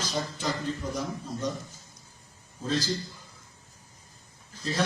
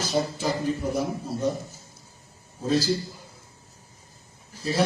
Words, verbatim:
চাকরি প্রদান আমরা করেছি।